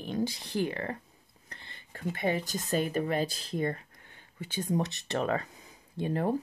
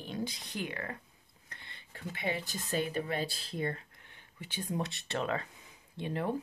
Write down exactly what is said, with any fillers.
here compared to, say, the red here, which is much duller, you know.